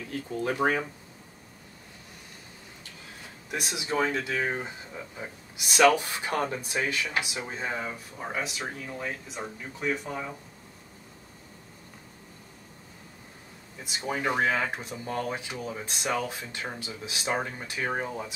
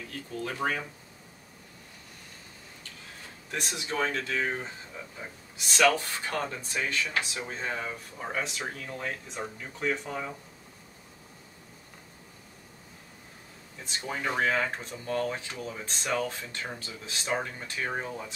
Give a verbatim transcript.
equilibrium. This is going to do a, a self-condensation, so we have our ester enolate is our nucleophile. It's going to react with a molecule of itself in terms of the starting material. Let's